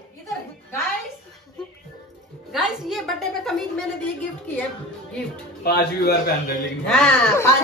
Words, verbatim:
इधर guys guys ये birthday पे कमीज मैंने दी गिफ्ट की है गिफ्ट पांच व्यूअर पहन रहे लेकिन हाँ